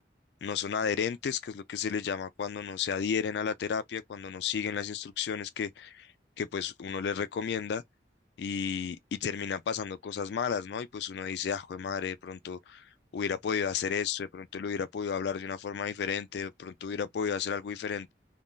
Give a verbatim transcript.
No son adherentes, que es lo que se les llama cuando no se adhieren a la terapia, cuando no siguen las instrucciones que, que pues uno les recomienda y, y terminan pasando cosas malas, ¿no? Y pues uno dice, ah, jue madre, de pronto hubiera podido hacer esto, de pronto le hubiera podido hablar de una forma diferente, de pronto hubiera podido hacer algo diferente.